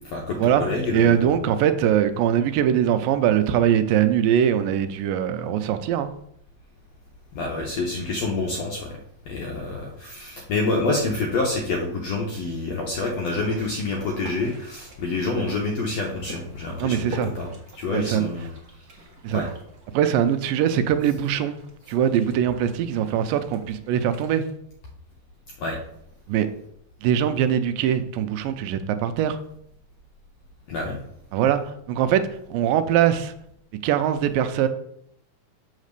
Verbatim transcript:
Enfin, comme ton Voilà. collègue. Et euh, donc, en fait, euh, quand on a vu qu'il y avait des enfants, bah, le travail a été annulé et on avait dû euh, ressortir, hein. Bah ouais, c'est c'est une question de bon sens, ouais. Et, euh, mais moi, moi, ce qui me fait peur, c'est qu'il y a beaucoup de gens qui. Alors, c'est vrai qu'on n'a jamais été aussi bien protégés, mais les gens n'ont jamais été aussi inconscients, j'ai Non, mais l'impression, c'est quelque ça. part. Tu vois, Ouais, ils c'est un- sont. c'est Ouais. ça. Après, c'est un autre sujet, c'est comme les bouchons. Tu vois, des bouteilles en plastique, ils ont fait en sorte qu'on puisse pas les faire tomber. Ouais. Mais des gens bien éduqués, ton bouchon, tu le jettes pas par terre. Bah ouais. Ah, voilà. Donc en fait, on remplace les carences des personnes